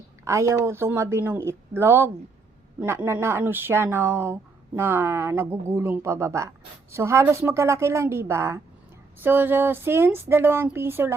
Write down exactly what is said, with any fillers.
ayaw tumabi ng itlog. Na, na, na ano siya na, na nagugulong pababa. So, halos magkalaki lang, diba? So, so, since dalawang piso lang